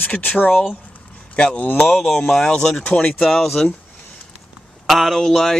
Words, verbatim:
control, got low low miles under twenty thousand, auto light.